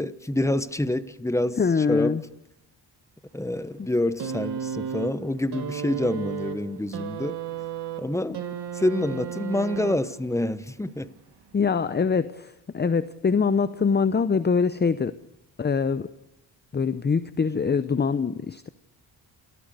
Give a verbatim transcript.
Biraz çilek, biraz şarap, Hmm. e, bir örtü sermişsin falan. O gibi bir şey canlanıyor benim gözümde. Ama senin anlatın mangal aslında yani. Değil mi? Ya evet, evet. Benim anlattığım mangal ve böyle şeydir. e, Böyle büyük bir e, duman işte